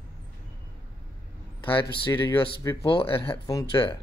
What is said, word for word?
Type C to U S B port and headphone jack.